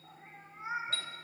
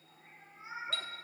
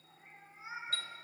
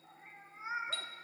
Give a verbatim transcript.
(no speech)